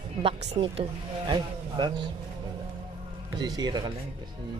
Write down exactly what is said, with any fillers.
box nito. Ay, box. Masisira ka lang kasi